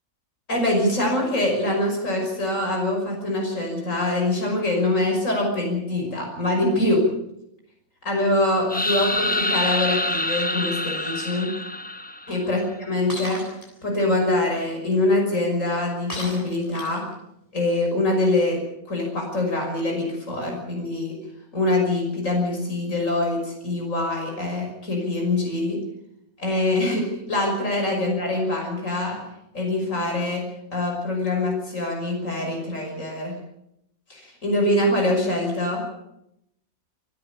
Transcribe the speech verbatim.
Eh beh, diciamo che l'anno scorso avevo fatto una scelta e diciamo che non me ne sono pentita, ma di più. Avevo due opportunità lavorative, come stage, e praticamente potevo andare in un'azienda di contabilità, e una delle quelle quattro grandi, le Big Four, quindi una di PwC, Deloitte, E Y e K P M G, e l'altra era di andare in banca e di fare eh, programmazioni per i trader. Indovina quale ho scelto?